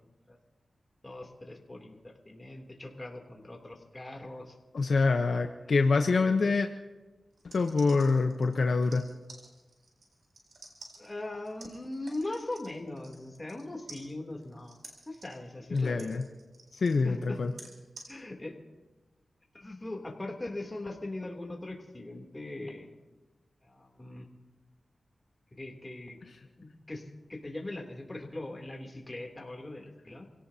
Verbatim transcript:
Dos, tres por impertinente, chocado contra otros carros. O sea, que básicamente esto por, por caradura. Uh, más o menos, o sea, unos sí, unos no. No sabes, así es la vida. Sí, sí, tal cual. Entonces tú, aparte de eso, ¿no has tenido algún otro accidente um, que, que, que, que te llame la atención? Por ejemplo, en la bicicleta o algo del estilo.